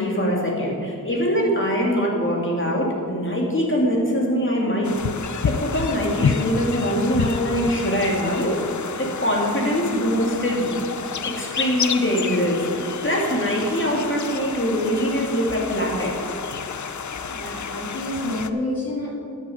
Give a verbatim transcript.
for a second. Even when I am not working out, Nike convinces me I might. I put on Nike shoes and wonder, should I now? The confidence boost is extremely dangerous. Plus, Nike outfits me too. Easy to look at traffic.